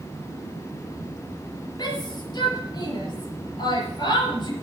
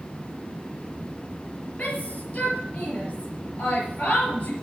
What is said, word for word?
Mister Penis, I found you.